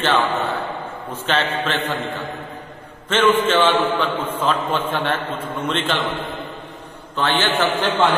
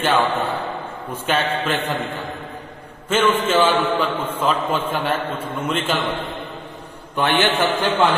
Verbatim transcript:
क्या होता है उसका एक्सप्रेशन निकालना है, फिर उसके बाद उस पर कुछ शॉर्ट क्वेश्चन है, कुछ न्यूमेरिकल होता है। तो आइए सबसे पहले